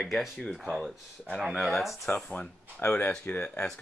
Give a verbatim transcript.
I guess you would call it. I don't I know. Guess. That's a tough one. I would ask you to ask